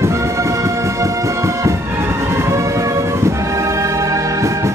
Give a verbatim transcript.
(no speech)